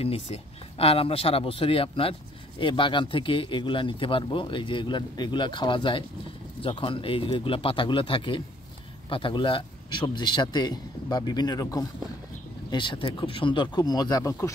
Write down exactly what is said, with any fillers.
নিচে। আর আমরা সারা বছরই আপনার এই বাগান থেকে এগুলা নিতে পারবো। এই যে এগুলা এগুলা খাওয়া যায় যখন এই এগুলা পাতাগুলো থাকে, পাতাগুলা সবজির সাথে বা বিভিন্ন রকম এর সাথে খুব সুন্দর, খুব মজা এবং খুব